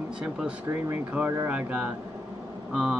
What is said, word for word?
Simple screen recorder. I got um